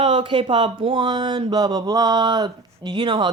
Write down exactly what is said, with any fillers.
oh, K-pop one, blah, blah, blah. You know how